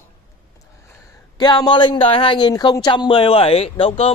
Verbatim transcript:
Kia Morning đời hai nghìn không trăm mười bảy, động cơ